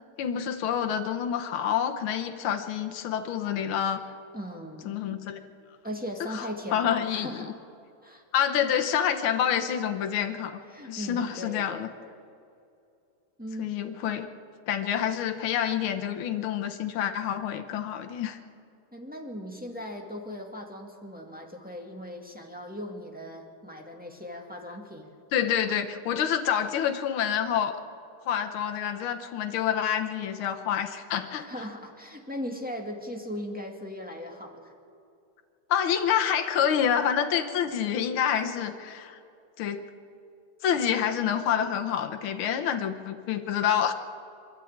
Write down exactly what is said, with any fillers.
并不是所有的都那么好，可能一不小心吃到肚子里了，什么什么之类而且的。伤害钱包。也也啊，对对，伤害钱包也是一种不健康，是的，嗯，是这样的。对。所以嗯。会感觉还是培养一点这个运动的兴趣爱好会更好一点。那那你现在都会化妆出门吗？就会因为想要用你的买的那些化妆品。对对对，我就是找机会出门，然后化妆这样，就算出门丢个垃圾也是要化一下。那你现在的技术应该是越来越好了。啊，应该还可以了，反正对自己应该还是对自己还是能画的很好的，给别人那就不不不知道了。